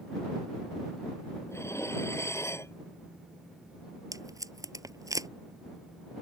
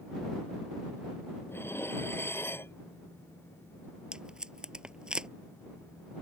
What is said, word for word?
(no speech)